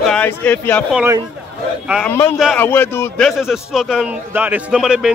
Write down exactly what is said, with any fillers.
Guys, if you are following uh, Amanda Awedu, this is a slogan that is normally been